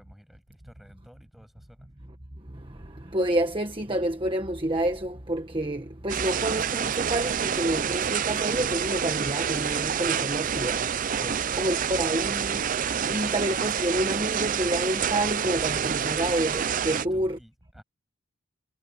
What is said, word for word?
Podemos ir al Cristo Redentor y toda esa zona. Podría ser, sí, tal vez podríamos ir a eso, porque pues no conozco mucho Cali, porque no es mi casa ahí, entonces me gustaría no conocer la ciudad, como es por ahí, y también conseguir un amigo que vive en Cali, como para que nos haga de, de tour.